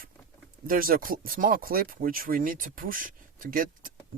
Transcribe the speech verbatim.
there's a cl small clip which we need to push to get